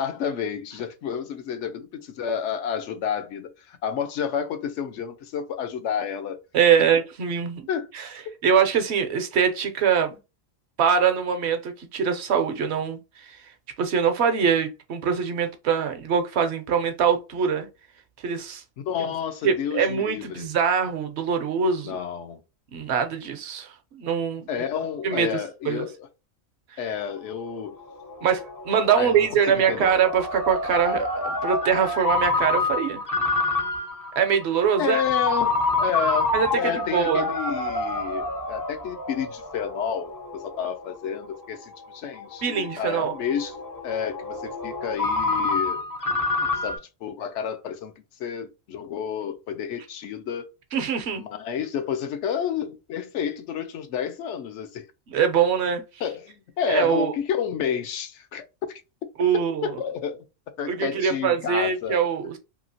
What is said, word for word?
Exatamente. Já tem problema suficiente da vida, não precisa a- a- ajudar a vida. A morte já vai acontecer um dia, não precisa ajudar ela. É, hum, eu acho que assim, estética para no momento que tira a sua saúde. Eu não, tipo assim, eu não faria um procedimento para igual que fazem para aumentar a altura, que eles Nossa, que é Deus me muito livre. bizarro, doloroso, Não. nada disso. Não É um. tenho medo dessas É, eu, coisas. é, eu. Mas mandar um É, não laser na consigo minha entender. cara pra ficar com a cara, pra terraformar minha cara, eu faria. É meio doloroso, é, mas até É, que é é, de tem aquele. boa. Até aquele piridifenol que o pessoal tava fazendo. Eu fiquei assim, tipo, Peeling gente, de ah, é um fenol. mês é, que você fica aí, sabe, tipo, com a cara parecendo que você jogou, foi derretida. Mas depois você fica perfeito durante uns dez anos, assim. É bom, né? É, É, o o, que que é um mês? o, o que eu queria Quietinho em fazer, que é casa. o